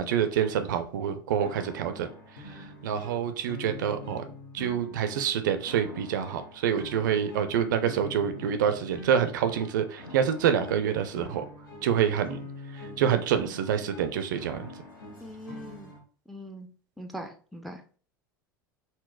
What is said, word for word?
就是健身跑步过后开始调整，然后就觉得哦，就还是十点睡比较好，所以我就会哦，就那个时候就有一段时间，这很靠近这应该是这两个月的时候，就会很就很准时在十点就睡觉这样子。嗯嗯，明白明白。